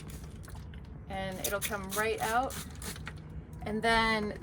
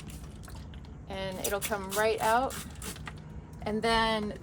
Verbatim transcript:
and it'll come right out. And then